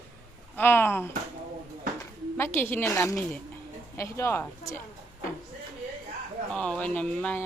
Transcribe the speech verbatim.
哦，马给现在哪米的？还多少钱？哦，我那买。